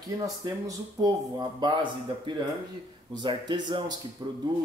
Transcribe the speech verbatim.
Aqui nós temos o povo, a base da pirâmide, os artesãos que produzem.